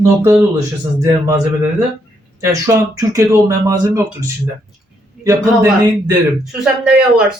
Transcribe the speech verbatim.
noktalara ulaşırsınız diğer malzemelere de. Yani şu an Türkiye'de olmayan malzeme yoktur içinde. Yapın, deneyin derim. Susamda ya varsa